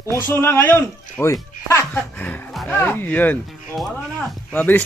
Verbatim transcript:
Uso na ngayon. Uy. Ayun. Oh, wala na. Mabilis